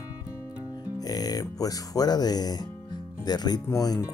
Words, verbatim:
eh, pues fuera de, de ritmo en